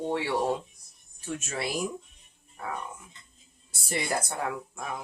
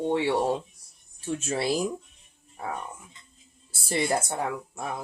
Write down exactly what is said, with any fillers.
oil to drain. Um, so that's what I'm uh,